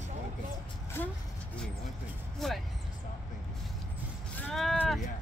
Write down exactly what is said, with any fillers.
Huh? What? Stop thinking. Ah. Uh, yeah.